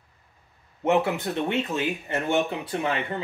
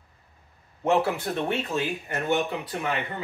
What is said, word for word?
Welcome to the weekly, and welcome to my Herman